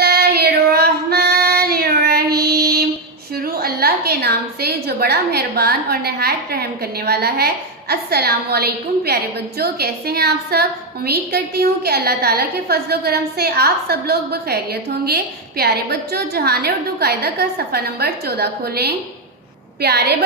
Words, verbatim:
शुरू अल्लाह के नाम से जो बड़ा मेहरबान और नहायत रहम करने वाला है। अस्सलामु अलैकुम प्यारे बच्चों, कैसे हैं आप सब। उम्मीद करती हूँ कि अल्लाह ताला के फजल करम से आप सब लोग बखैरियत होंगे। प्यारे बच्चों, जहाने उर्दू कायदा का सफ़ा नंबर चौदह खोलें। प्यारे